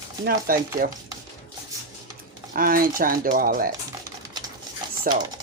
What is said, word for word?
No, thank you. I ain't trying to do all that. So,